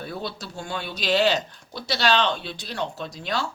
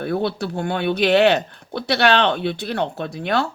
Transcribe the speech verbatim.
요것도 보면 여기에 꽃대가 이쪽에는 없거든요.